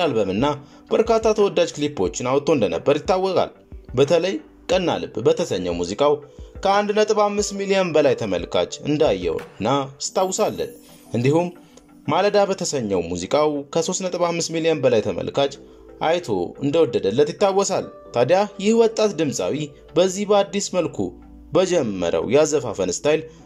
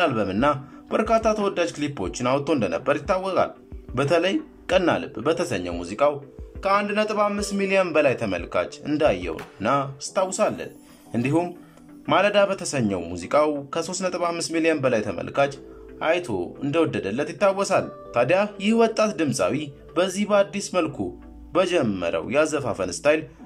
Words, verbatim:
አልበምና በርካታ ተወዳጅ ክሊፖችን አውጥቶ እንደነበር ይታወቃል። በተለይ ቀና ልብ በተሰኘው ሙዚቃው ከአንድ ነጥብ አምስት ሚሊዮን በላይ ተመልካች እንዳየውና አስታውሳለን። እንዲሁም ማለዳ በተሰኘው ሙዚቃው ከ3 ነጥብ አምስት ሚሊዮን በላይ ተመልካች አይቶ እንደወደደለት ይታወሳል። ታዲያ ይህ ወጣት ድምጻዊ በዚህ በአዲስ መልኩ በጀመረው ያዘፋፈን ስታይል